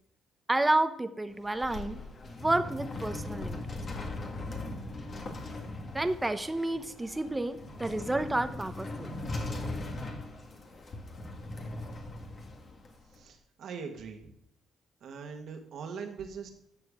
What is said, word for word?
Allow people to align work with personal limits. When passion meets discipline, the results are powerful. I agree. And online business